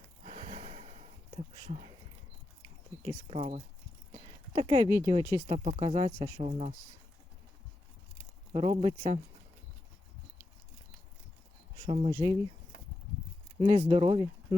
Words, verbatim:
Так що, такі справи. Таке відео чисто показатися, що у нас робиться. Що ми живі, нездорові.